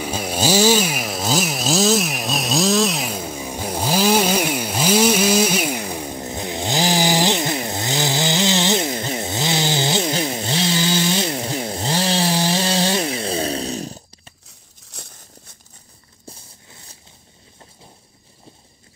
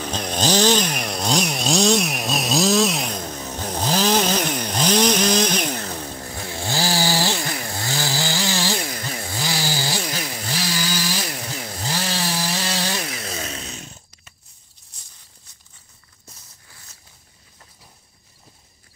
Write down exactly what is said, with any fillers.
(no speech)